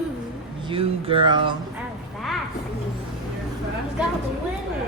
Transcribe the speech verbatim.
You, girl. I'm fast. You're fast. You got the win.